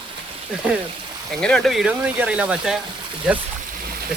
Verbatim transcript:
എങ്ങനെയുണ്ട് വീഡിയോ ഒന്നും എനിക്കറിയില്ല, പക്ഷെ ജസ്റ്റ്